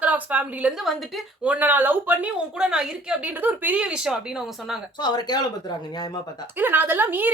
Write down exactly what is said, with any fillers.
Orthodox ஃபேமிலில இருந்து வந்துட்டு உன்னை நான் லவ் பண்ணி உன் கூட நான் இருக்கேன் அப்படின்றது ஒரு பெரிய விஷயம் அப்படின்னு அவங்க சொன்னாங்க. சோ அவரை கேவலப்படுத்துறாங்க நியாயமா பார்த்தா. இல்ல நான் அதெல்லாம் மீறி